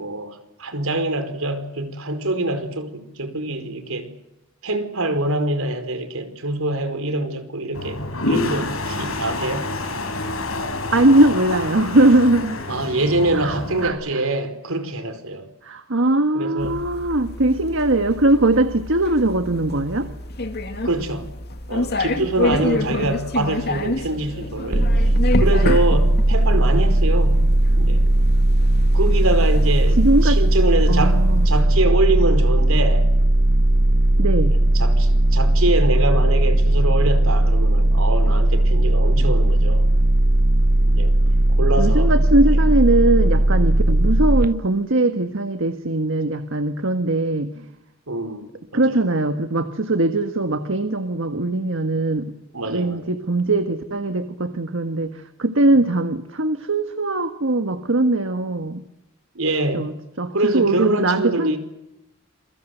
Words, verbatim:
뭐 한 장이나 두 장, 한 쪽이나 두 쪽, 저 거기 이렇게 펜팔 원합니다 해서 이렇게 주소하고 이름 적고 이렇게 이런 거 아세요? 아니요, 몰라요. 아, 예전에는 학생 잡지에 그렇게 해놨어요. 아, 그래서 되게 신기하네요. 그럼 거기다 집 주소로 적어두는 거예요? Hey, Brianna. 그렇죠. I'm sorry. 집 주소는 아니면 자기가 받을 수 있는 편지 주소를. 그래서 펜팔 많이 했어요. 네. 거기다가 이제 신청을 해서 잡, 잡지에 올리면 좋은데, 네. 잡, 잡지에 내가 만약에 주소를 올렸다 그러면 어, 나한테 편지가 엄청 오는 거죠. 이제 골라서. 요즘 같은 세상에는 약간 이렇게 무서운 범죄의 대상이 될 수 있는 약간 그런데 음, 그렇잖아요. 막 주소 내 주소 막 개인정보 막 올리면은 맞아요. 왠지 범죄의 대상이 될 것 같은 그런데 그때는 참, 참 순수하고 막 그렇네요. 예. 그래서 결혼한 친구들이